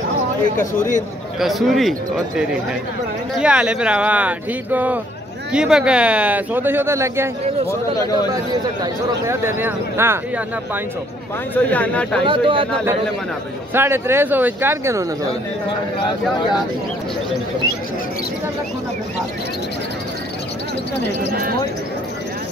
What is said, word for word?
कसूरी कसूरी और तेरी है क्या हाल है भरावा ठीक हो की बक सौदा शौदा लग गया ढाई सौ रुपया देने हाँ पाँच सौ पाँच सौ ढाई सौ साढ़े त्रे सौ कर के ना सौदा